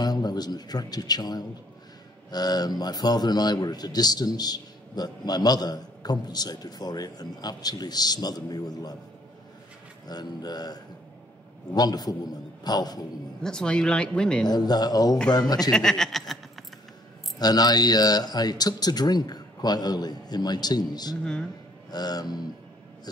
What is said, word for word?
I was an attractive child. Um, my father and I were at a distance, but my mother compensated for it and actually smothered me with love. And uh, wonderful woman, powerful woman. That's why you like women. And, uh, oh, very much indeed. And I, uh, I took to drink quite early in my teens. Mm-hmm. um,